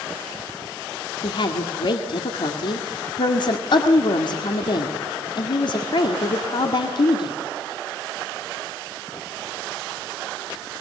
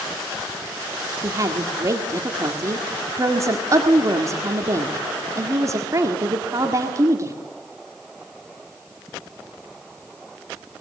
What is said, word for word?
He had with great difficulty thrown some ugly worms upon the bank, and he was afraid they would crawl back in again.